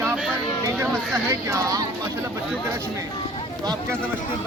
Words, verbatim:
यहाँ पर मेजर मसला है क्या आप माशाल्लाह बच्चों के रश में, तो आप क्या समझते हैं?